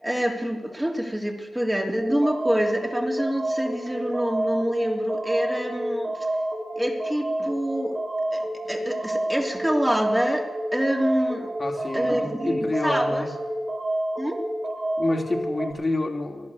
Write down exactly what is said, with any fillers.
a pro pronto, a fazer propaganda de uma coisa, epá, mas eu não sei dizer o nome, não me lembro. Era, hum, é tipo, é escalada, hum, Ah, sim, é tipo hum, interior, não sabes? é? Hum? Mas tipo o interior, não.